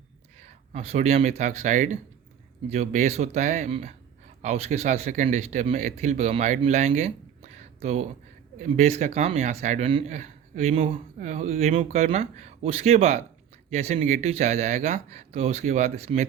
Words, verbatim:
Sodium इथाक्साइड जो base होता है और उसके साथ सेकेंड स्टेप में एथिल ब्रोमाइड मिलाएंगे। तो बेस का काम यहाँ से आयोडीन रिमूव रिमूव करना। उसके बाद जैसे निगेटिव चार्ज आएगा तो उसके बाद इसमें